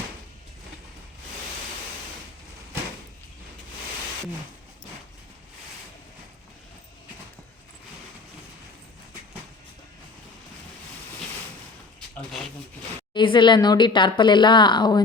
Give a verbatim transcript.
ಎಲ್ಲ ನೋಡಿ ಟಾರ್ಪಲ್ ಎಲ್ಲ